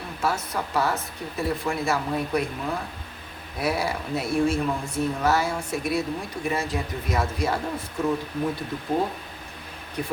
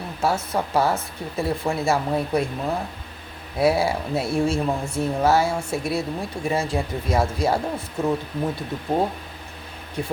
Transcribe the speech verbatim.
um passo a passo, que o telefone da mãe com a irmã é, né, e o irmãozinho lá é um segredo muito grande entre o veado. O veado é um escroto muito do porco,